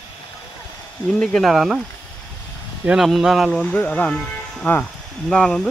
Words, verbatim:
இன்றைக்கி நேரம்னா ஏன்னா முந்தா நாள் வந்து அதான் ஆ முந்தா நாள் வந்து